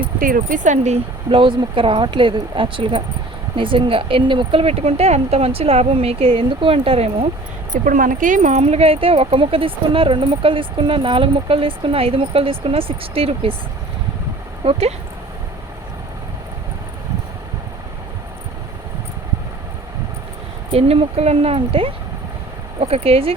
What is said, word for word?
Fifty rupees అండి. Blouse ముక్క రావట్లేదు యాక్చువల్గా. నిజంగా ఎన్ని ముక్కలు పెట్టుకుంటే అంత మంచి లాభం మీకే. ఎందుకు అంటారేమో, ఇప్పుడు మనకి మామూలుగా అయితే ఒక ముక్క తీసుకున్నా, రెండు ముక్కలు తీసుకున్నా, నాలుగు ముక్కలు తీసుకున్నా, ఐదు ముక్కలు తీసుకున్నా సిక్స్టీ రూపీస్. ఓకే, ఎన్ని ముక్కలన్నా అంటే ఒక కేజీ